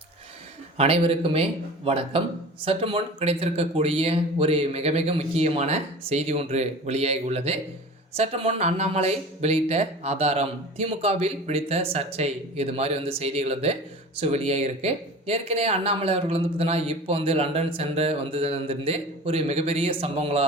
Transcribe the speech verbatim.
அனைவருக்குமே வணக்கம். சற்று முன் கிடைத்திருக்கக்கூடிய ஒரு மிக மிக முக்கியமான செய்தி ஒன்று வெளியாகி உள்ளது. சற்று முன் அண்ணாமலை வெளியிட்ட ஆதாரம், திமுகவில் பிடித்த சர்ச்சை, இது மாதிரி வந்து செய்திகள் வந்து ஸோ வெளியாக இருக்குது. ஏற்கனவே அண்ணாமலை அவர்கள் வந்து பார்த்தீங்கன்னா இப்போ வந்து லண்டன் சென்று வந்ததுலேருந்து ஒரு மிகப்பெரிய சம்பவங்களாக